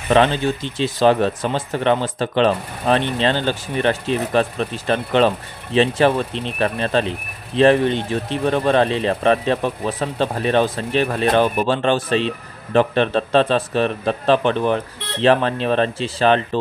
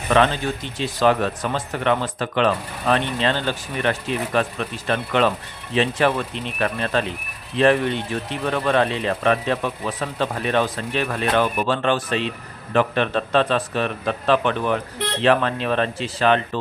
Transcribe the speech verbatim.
प्राणज्योतीचे स्वागत समस्त ग्रामस्थ कळंब आणि ज्ञानलक्ष्मी राष्ट्रीय विकास प्रतिष्ठान कळंब यांच्या वतीने करण्यात आले। यावेळी ज्योतीबरोबर आलेल्या प्राध्यापक वसंत भालेराव, संजय भालेराव, बबनराव सईद, डॉक्टर दत्ता चास्कर, दत्ता पडवळ या मान्यवरांचे शाल